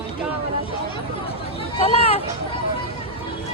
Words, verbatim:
चला